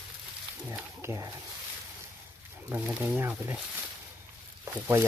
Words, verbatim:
เนี่ยแก่มันก็จะยาวไปเลยผูกไว้